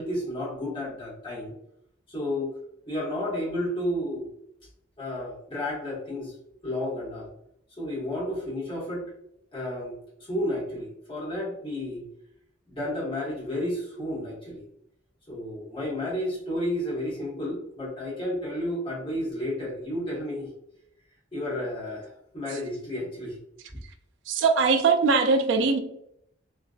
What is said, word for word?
is not good at that time, so we are not able to uh, drag the things long and all. So we want to finish off it um, soon actually. For that we done the marriage very soon actually. So my marriage story is a very simple, but I can tell you advice later. You tell me your uh, marriage history actually. So I got married very